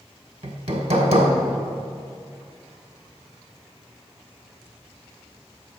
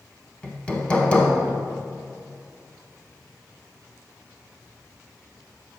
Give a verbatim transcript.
(no speech)